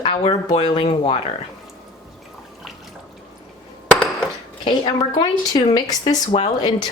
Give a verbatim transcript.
our boiling water. Okay, and we're going to mix this well until